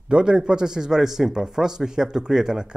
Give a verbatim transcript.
The ordering process is very simple. First, we have to create an account.